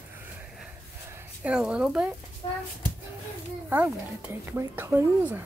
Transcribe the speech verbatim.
In a little bit, I'm gonna take my clothes off.